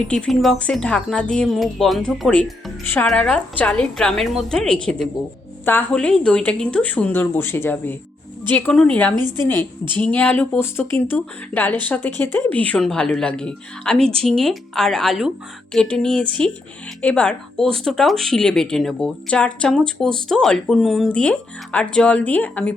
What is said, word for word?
Tiffin বক্সের ঢাকনা দিয়ে মুখ বন্ধ করে সারা রাত চালের ড্রামের মধ্যে রেখে দেব। তাহলেই দইটা কিন্তু সুন্দর বসে যাবে। যে কোনো নিরামিষ দিনে ঝিঙে আলু পোস্ত কিন্তু ডালের সাথে খেতে ভীষণ ভালো লাগে। আমি ঝিঙে আর আলু কেটে নিয়েছি। এবার পোস্তটাও শিলে বেটে নেব। চার চামচ পোস্ত অল্প নুন দিয়ে আর জল দিয়ে আমি